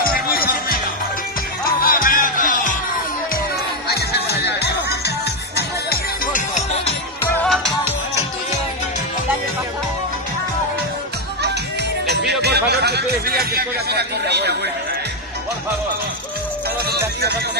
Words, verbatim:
Les pido por favor que ustedes digan que son la vuelta. Por favor.